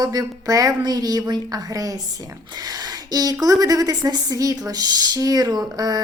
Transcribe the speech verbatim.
собі певний рівень агресії. І коли ви дивитесь на світло, щиру,